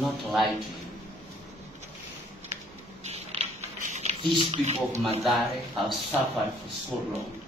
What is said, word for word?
not likely. These people of Mathare have suffered for so long.